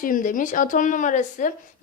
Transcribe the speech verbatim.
demiş. Atom numarası